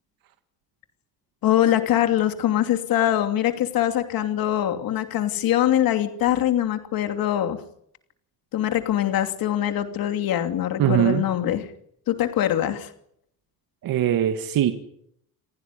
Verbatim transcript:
Hola Carlos, ¿cómo has estado? Mira que estaba sacando una canción en la guitarra y no me acuerdo. Tú me recomendaste una el otro día, no recuerdo el Ujú. nombre. ¿Tú te acuerdas? Eh, sí.